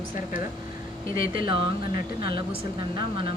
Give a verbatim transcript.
చూసారు కదా, ఇదైతే లాంగ్ అన్నట్టు నల్ల పూసల దండ మనం